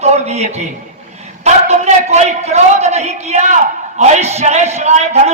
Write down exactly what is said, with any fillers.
तोड़ दिए थे, तब तुमने कोई क्रोध नहीं किया और इस शरय शराय धनुष